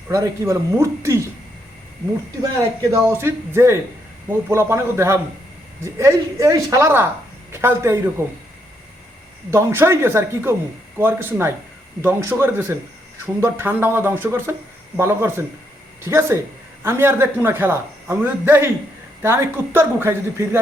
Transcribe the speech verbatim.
ওটারে কি বলে মূর্তি মূর্তি বানায় রেখে দেওয়া উচিত, যে মো পোলাপানেকে দেখাম যে এই এই শালারা খেলতে এইরকম ধ্বংস হয়ে গেছে। আর কী কমু করার কিছু নাই, ধ্বংস করে দিয়েছেন, সুন্দর ঠান্ডা আমরা ধ্বংস করছেন, ভালো করছেন, ঠিক আছে। আমি আর দেখবো না খেলা, আমি যদি দেখি তা আমি কুত্তার গু খাই যদি ফিরে